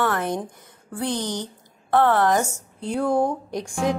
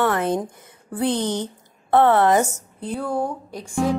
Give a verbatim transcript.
mine, we, us, you, et cetera